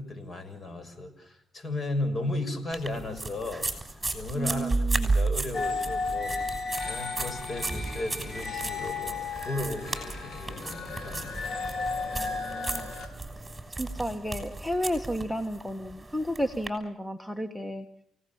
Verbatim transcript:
들이 많이 나와서 처음에는 너무 익숙하지 않아서 영어를 알아듣기가 어려워서 뭐 호스테스, 호스테스 이런 식으로 물어보고. 진짜 이게 해외에서 일하는 거는 한국에서 일하는 거랑 다르게